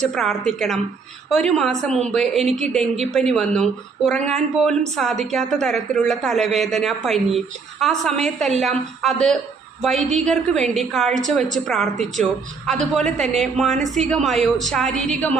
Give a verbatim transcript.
പ്രാർത്ഥിക്കണം. ഒരു മാസം മുമ്പ് എനിക്ക് ഡെങ്കിപ്പനി വന്നു. ഉറങ്ങാൻ പോലും സാധിക്കാത്ത തരത്തിലുള്ള തലവേദന, പനി. ആ സമയത്തെല്ലാം അത് വൈദികർക്ക് വേണ്ടി കാഴ്ചവെച്ച് പ്രാർത്ഥിച്ചു. അതുപോലെ തന്നെ മാനസികമായോ ശാരീരികമായോ